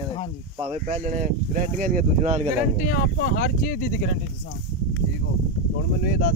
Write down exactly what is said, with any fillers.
ਹਾਂਜੀ ਭਾਵੇਂ ਪਹਿਲੇ ਨੇ ਗਾਰੰਟੀਆਂ ਦੀਆਂ ਦੂਜੀਆਂ ਨਾਲ ਗਾਰੰਟੀਆਂ ਆਪਾਂ ਹਰ ਚੀਜ਼ ਦੀ ਗਾਰੰਟੀ ਦਸਾਂ ਠੀਕ ਹੋ ਹੁਣ ਮੈਨੂੰ ਇਹ ਦੱਸ